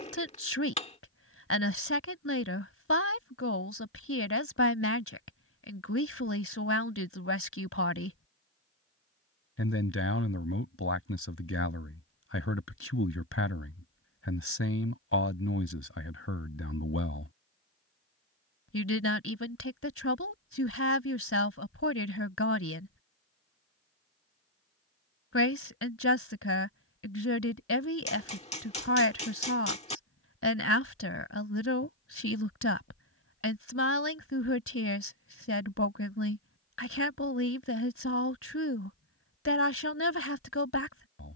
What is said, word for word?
exultant shriek, and a second later five gulls appeared as by magic and gleefully surrounded the rescue party. And then down in the remote blackness of the gallery I heard a peculiar pattering, and the same odd noises I had heard down the well. You did not even take the trouble to have yourself appointed her guardian. Grace and Jessica exerted every effort to quiet her sobs, and after a little she looked up, and smiling through her tears, said brokenly, "I can't believe that it's all true, that I shall never have to go back there."